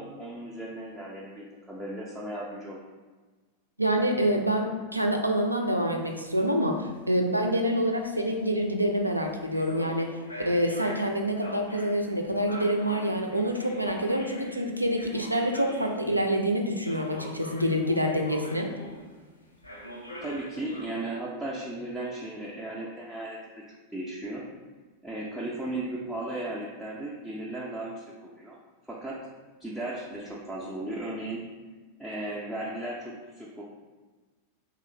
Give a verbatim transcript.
Onun üzerine yani bildiğim kadarıyla sana yardımcı olur. Yani, eee, ben kendi alanımdan devam etmek istiyorum ama, eee, ben genel olarak senin gelir giderini merak ediyorum. Yani, eee, sen kendin ne kadar kazanıyorsun, ne kadar giderin var? Yani, onları çok merak ediyorum çünkü Türkiye'deki işlerle çok farklı ilerlediğini düşünüyorum açıkçası gelir gider dengesinin. Tabii ki yani hatta şehirden şehire, eyaletten eyalete de çok değişiyor. Eee, Kaliforniya gibi pahalı eyaletlerde gelirler daha yüksek oluyor. Fakat gider de çok fazla oluyor. Örneğin eee, vergiler çok yüksek